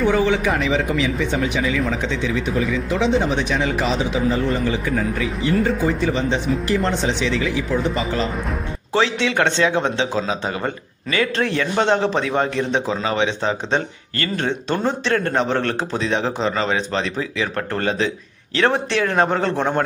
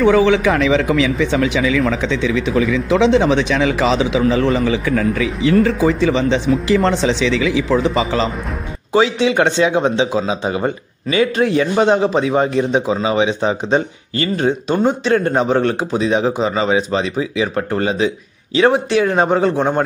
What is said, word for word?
உறவுகளுக்கு அனைவருக்கும் என்பிஎஸ் தமிழ் சேனலின் வணக்கத்தை தெரிவித்துக் கொள்கிறேன். தொடர்ந்து நமது சேனலுக்கு ஆதரவு தரும் நல்லுள்ளங்களுக்கு நன்றி. இன்று குவைத்தில் வந்த முக்கியமான சில செய்திகளை இப்பொழுது பார்க்கலாம். குவைத்தில் கடைசியாக வந்த கொரோனா தகவல். நேற்று எண்பதாக பதிவாகியிருந்த கொரோனா வைரஸ் தாக்குதல் இன்று தொண்ணூத்தி இரண்டு நபர்களுக்கு புதிதாக கொரோனா வைரஸ் பாதிப்பு ஏற்பட்டுள்ளது. இருபத்தி ஏழு நபர்கள் குணமடை